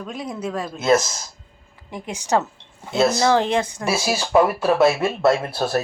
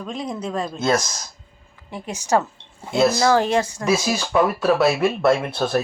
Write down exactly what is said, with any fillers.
Bible Hindi Bible. Yes. నీకు ఇష్టం ఎన్నో years. This is Pavitra Bible, Bible society.